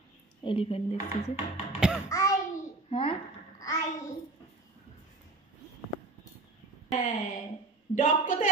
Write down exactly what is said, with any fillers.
elephant দেখছি যে হ্যাঁ ডগ কোথায়